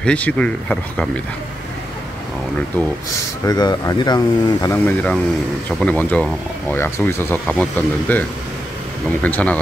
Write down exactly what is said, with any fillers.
회식을 하러 갑니다. 어, 오늘 또 저희가 안이랑 다낭맨이랑 저번에 먼저 어, 약속이 있어서 가봤었는데 너무 괜찮아